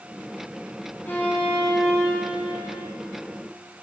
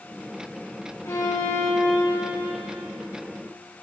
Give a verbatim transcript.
(no speech)